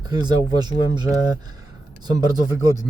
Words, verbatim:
zauważyłem, że są bardzo wygodni.